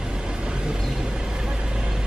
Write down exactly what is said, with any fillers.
(no speech)